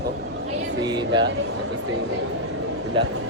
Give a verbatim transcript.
Sila, tapos yung sila.